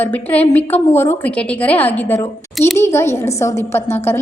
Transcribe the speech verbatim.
ಬಿಟ್ಟರೆ ಮಿಕ್ಕ ಮೂವರು ಕ್ರಿಕೆಟಿಗರೇ ಆಗಿದ್ದರು. ಇದೀಗ ಎರಡ್ ಸಾವಿರದ ಇಪ್ಪತ್ನಾಲ್ಕರಲ್ಲಿ